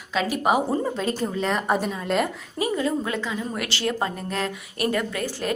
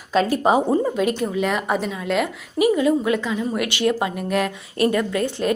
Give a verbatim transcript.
கண்டிப்பாக உண்மை வெடிக்க உள்ள. அதனால் நீங்களும் உங்களுக்கான முயற்சியை பண்ணுங்கள். இந்த பிரேஸ்லெட்